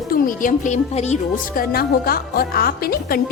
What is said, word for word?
to medium flame पर ही roast करना होगा और आप इन्हें